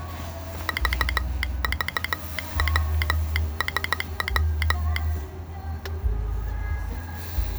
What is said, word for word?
(no speech)